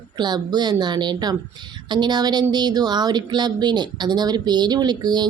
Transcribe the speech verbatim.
Club എന്നാണ് കേട്ടോ. അങ്ങനെ അവരെന്ത് ചെയ്തു, ആ ഒരു ക്ലബിനെ അതിനവർ പേര് വിളിക്കുകയും